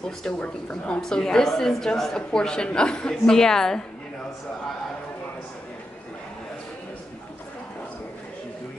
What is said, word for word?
We're still working from home, so yeah. This is just a portion of yeah.